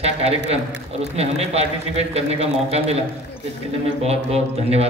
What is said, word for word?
अच्छा कार्यक्रम और उसमें हमें पार्टिसिपेट करने का मौका मिला, इसके लिए मैं बहुत बहुत धन्यवाद